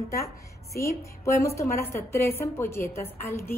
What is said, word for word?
¿sí? Podemos tomar hasta tres ampolletas al día.